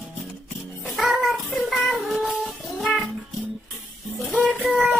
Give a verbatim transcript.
Bawat sumbang umiiyak, sihir ko